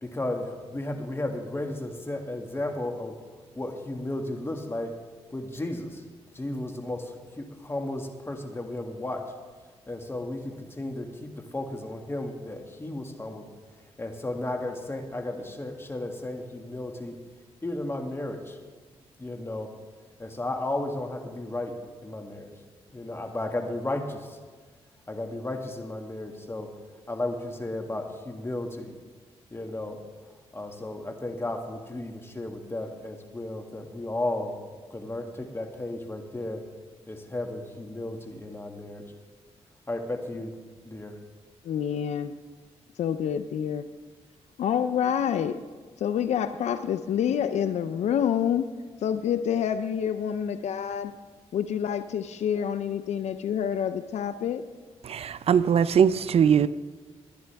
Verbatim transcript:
because we have, we have the greatest example of what humility looks like with Jesus. Jesus was the most humblest person that we ever watched. And so we can continue to keep the focus on him, that he was humble. And so now I got to, same, I got to share, share that same humility even in my marriage, you know. And so I always don't have to be right in my marriage. You know, I, but I got to be righteous. I got to be righteous in my marriage. So I like what you said about humility, you know. Uh, so I thank God for what you even shared with that as well, that we all could learn, take that page right there, is having humility in our marriage. All right, back to you, dear. Man, so good, dear. All right, so we got Prophetess Leah in the room. So good to have you here, woman of God. Would you like to share on anything that you heard or the topic? Um, blessings to you.